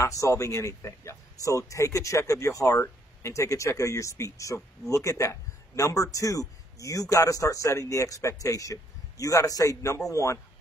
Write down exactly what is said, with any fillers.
not solving anything. Yeah. So take a check of your heart and take a check of your speech. So look at that. Number two, you got to start setting the expectation. You got to say, number one,